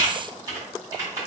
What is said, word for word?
(no speech)